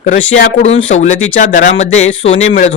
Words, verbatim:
रशियाकडून सवलतीच्या दरामध्ये सोने मिळत